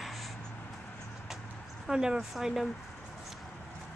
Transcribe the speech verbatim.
I'll never find him.